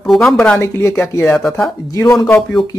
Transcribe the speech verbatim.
programme बनाने के लिए क्या किया जाता था, जीरो वन का उपयोग किया